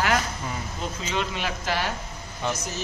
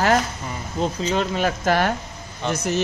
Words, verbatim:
है वो फ्लोर में लगता है। जैसे ये